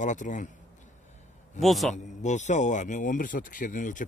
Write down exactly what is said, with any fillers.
ала турган болсо болсо ооба мен он бир соток жерден өлчөп